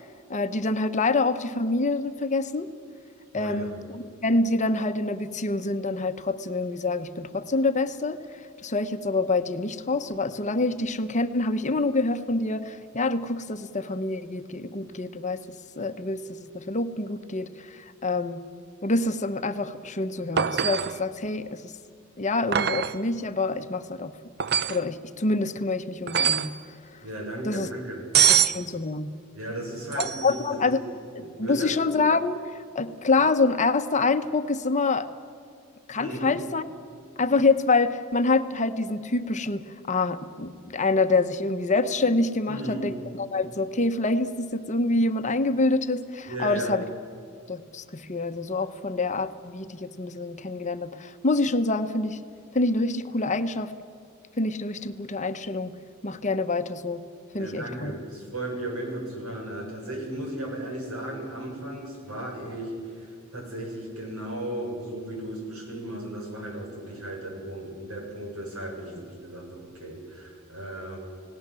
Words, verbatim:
äh, die dann halt leider auch die Familie vergessen. Oh Ähm, ja. wenn sie dann halt in der Beziehung sind, dann halt trotzdem irgendwie sagen: „Ich bin trotzdem der Beste.“ Das höre ich jetzt aber bei dir nicht raus. So solange ich dich schon kenne, habe ich immer nur gehört von dir: „Ja, du guckst, dass es der Familie geht ge gut geht. Du weißt, dass äh, du willst, dass es der Verlobten gut geht.“ Ähm, und das ist dann einfach schön zu hören, dass du einfach sagst: „Hey, es ist ja irgendwo auch für mich, aber ich mache es halt auch f oder ich ich zumindest kümmere ich mich um die anderen.“ Ja, Das danke, ist danke. das ist schön zu hören. Ja, das ist halt ich Also, muss ich bitte? schon sagen, äh, klar, so 'n erster Eindruck ist immer kann falsch sein. Einfach jetzt, weil man hat halt diesen typischen, ah, einer, der sich irgendwie selbstständig gemacht hat, denkt man Mhm. dann halt so: „Okay, vielleicht ist das jetzt irgendwie jemand Eingebildetes“, Ja, aber das habe ich ja. das Gefühl. Also, so auch von der Art, wie ich dich jetzt 'n bisschen kennengelernt habe, muss ich schon sagen, finde ich finde ich 'ne richtig coole Eigenschaft, finde ich 'ne richtig gute Einstellung. Mach gerne weiter so. Finde Ja, ich echt toll. danke. Es freut mich auf jeden Fall zu hören. Äh, tatsächlich muss ich aber ehrlich sagen, anfangs war ich tatsächlich genau so, wie du es beschrieben hast. Und das war halt auch wirklich halt der Grund, der Punkt, weshalb ich wirklich gesagt habe, okay, äh